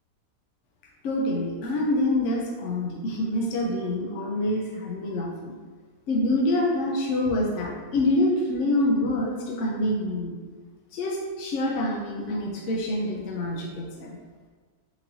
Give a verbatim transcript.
Totally. And then there's comedy. mister Bean always had me laughing. The beauty of that show was that it didn't rely on words to convey meaning. Just sheer timing and expression did the magic itself.